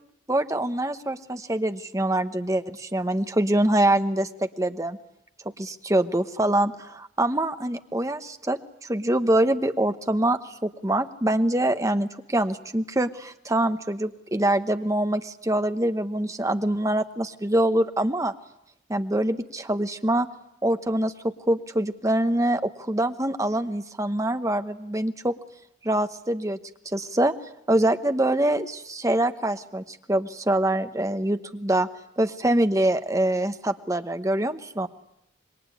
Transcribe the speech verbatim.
Bu arada onlara sorsan şey diye düşünüyorlardır diye düşünüyorum. Hani çocuğun hayalini destekledim. Çok istiyordu falan. Ama hani o yaşta çocuğu böyle bir ortama sokmak bence yani çok yanlış. Çünkü tamam çocuk ileride bunu olmak istiyor olabilir ve bunun için adımlar atması güzel olur ama yani böyle bir çalışma ortamına sokup çocuklarını okuldan falan alan insanlar var ve bu beni çok rahatsız ediyor açıkçası. Özellikle böyle şeyler karşıma çıkıyor bu sıralar e, YouTube'da. Böyle family e, hesapları görüyor musun?